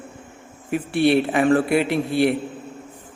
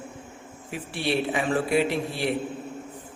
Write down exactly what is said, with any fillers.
fifty-eight. I am locating here.